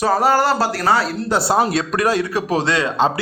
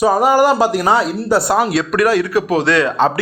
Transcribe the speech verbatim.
so அதனால தான் பார்த்தீங்கன்னா இந்த சாங் எப்படிலாம் இருக்க போகுது அப்படி